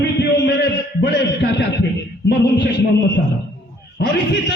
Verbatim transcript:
मेरे बड़े चाचा थे मरहूम शेख मोहम्मद साहब, और इसी